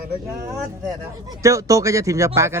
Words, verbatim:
เจ้าโตก็จะถิ่มจะปลากัน